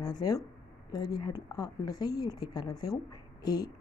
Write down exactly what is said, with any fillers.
à zéro يعني هاد الأ نغير ديك على زيرو et